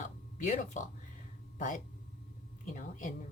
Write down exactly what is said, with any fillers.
beautiful. But, you know, in